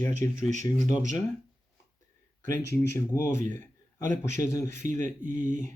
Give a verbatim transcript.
Przyjaciel czuje się już dobrze? Kręci mi się w głowie, ale posiedzę chwilę i